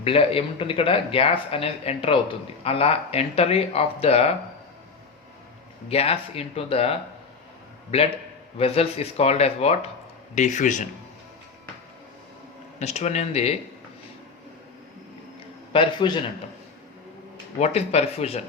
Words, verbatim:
బ్ల ఏముంటుంది ఇక్కడ గ్యాస్ అనేది ఎంటర్ అవుతుంది. అలా entry of the gas into the blood vessels is called as what? Diffusion. Next one ఏంది? పర్ఫ్యూజన్ అంటాం. What is perfusion?